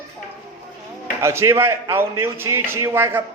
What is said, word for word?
เอาชี้ไว้เอานิ้วชี้ชี้ไว้ครับ